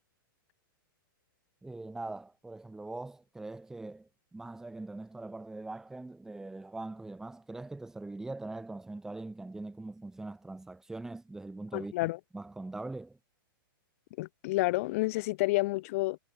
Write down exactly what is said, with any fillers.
Eh, nada, por ejemplo, vos creés que, más allá de que entendés toda la parte de backend, de, de los bancos y demás, ¿creés que te serviría tener el conocimiento de alguien que entiende cómo funcionan las transacciones desde el punto Ah, de vista claro, más contable? claro, necesitaría mucho.